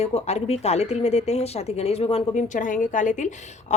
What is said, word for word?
को अर्घ भी काले तिल में देते हैं, साथ ही गणेश भगवान को भी हम चढ़ाएंगे काले तिल।